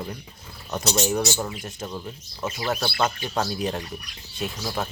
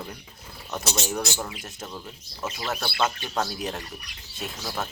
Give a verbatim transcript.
করবেন, অথবা এইভাবে করানোর চেষ্টা করবেন, অথবা একটা পাত্রে পানি দিয়ে রাখবেন, সেখানেও পাখি